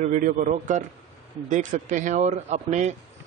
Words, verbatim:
video को रोककर देख सकते हैं और अपने